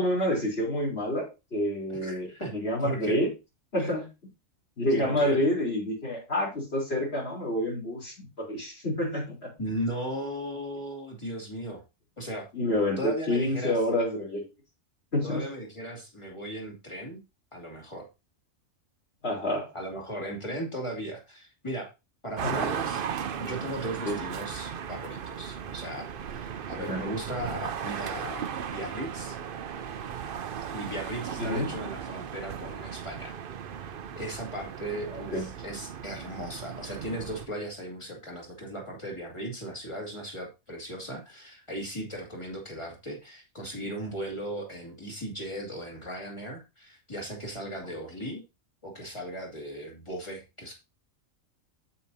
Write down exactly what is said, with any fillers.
una decisión muy mala, que llegué a Madrid, llegué a Madrid y dije, ah, pues está cerca, ¿no? Me voy en bus. No, Dios mío. O sea, y me aventé quince horas de viajes. Todavía me dijeras, me voy en tren, a lo mejor. Ajá. A lo mejor, en tren todavía. Mira, para finales, yo tengo dos destinos favoritos. O sea, a ver, me gusta Biarritz. Y Biarritz está hecho en la frontera con España. Esa parte es, es hermosa. O sea, tienes dos playas ahí muy cercanas. Lo que es la parte de Biarritz, la ciudad es una ciudad preciosa. Ahí sí te recomiendo quedarte, conseguir un vuelo en EasyJet o en Ryanair, ya sea que salga de Orly o que salga de Beauvais, que es